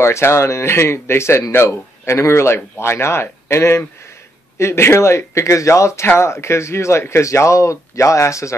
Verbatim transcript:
our town, and they, they said no. And then we were like, why not? And then it, they're like, because y'all town, because he was like, because y'all y'all asked us our